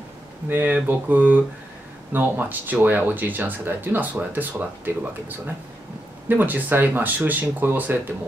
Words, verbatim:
で僕の、まあ、父親おじいちゃん世代っていうのはそうやって育っているわけですよね。でも実際、まあ、終身雇用制っても